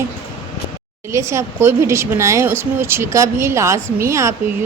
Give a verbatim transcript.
तेलिए से आप कोई भी डिश बनाएं उसमें वो छिलका भी लाजमी आप यूज़